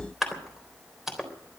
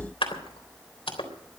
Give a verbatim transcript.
(no speech)